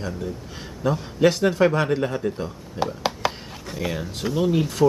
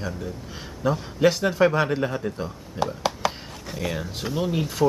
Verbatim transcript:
hundred, no? Less than five hundred lahat ito, diba? Ayan. So, no need for